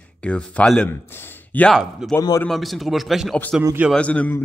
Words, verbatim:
gefallen. Ja, wollen wir heute mal ein bisschen drüber sprechen, ob es da möglicherweise eine